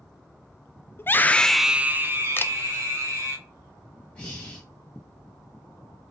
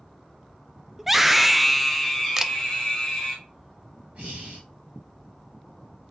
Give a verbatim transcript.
(no speech)